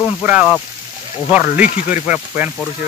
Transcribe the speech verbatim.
पूरा ओभर लिक ही करी पूरा पेन पड़ुचे